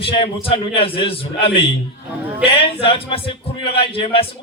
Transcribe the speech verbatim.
Shembu tsandunya zezulu. Amen. Kenza uthi masekhulula kanje